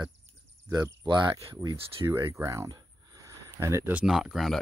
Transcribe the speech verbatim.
The black leads to a ground, and it does not ground out.